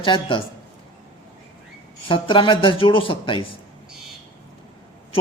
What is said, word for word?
चार दस, सत्रह में दस जोड़ो सत्ताईस,